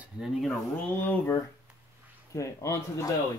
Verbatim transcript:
And then you're going to roll over, okay, onto the belly.